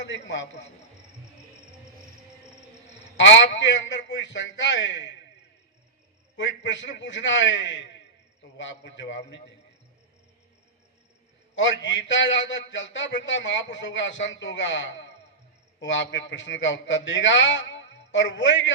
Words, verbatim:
एक मैं आपको आपके अंदर कोई शंका है, कोई प्रश्न पूछना है तो वो आपको जवाब नहीं देंगे। और जीता जाता चलता फिरता महापुरुष होगा, संत होगा, वो आपके प्रश्न का उत्तर देगा और वही